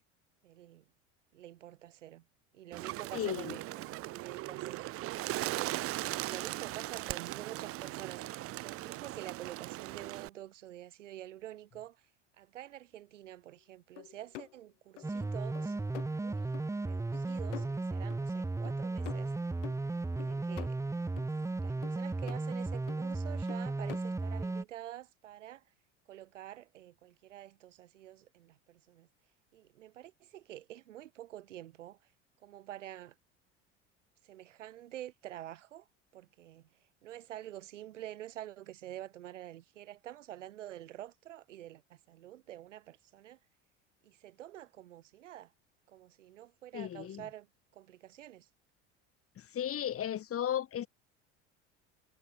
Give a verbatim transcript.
Él le importa cero. Y lo mismo pasa con él. Y lo mismo pasa con muchas personas. Lo mismo que la colocación de Botox o de ácido hialurónico. Acá en Argentina, por ejemplo, se hacen cursitos reducidos que serán, no sé, cuatro meses, en el que las personas que hacen ese curso ya parecen estar habilitadas para colocar eh, cualquiera de estos ácidos en las personas. Y me parece que es muy poco tiempo como para semejante trabajo, porque no es algo simple, no es algo que se deba tomar a la ligera. Estamos hablando del rostro y de la salud de una persona y se toma como si nada, como si no fuera a Sí, causar complicaciones. sí, eso,